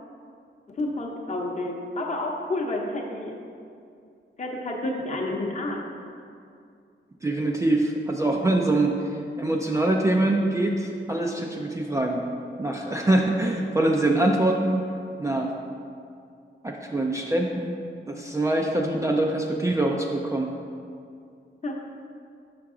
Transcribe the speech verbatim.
Fußballtrauben, aber auch cool, weil Teddy rettet halt wirklich einen den Arm. Definitiv. Also auch wenn es um emotionale Themen geht, alles ChatGPT fragen. Nach potenziellen Antworten, nach aktuellen Ständen. Das ist immer echt ganz gut, eine andere Perspektive auch zu bekommen.